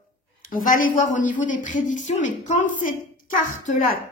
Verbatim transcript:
on va aller voir au niveau des prédictions, mais quand cette carte-là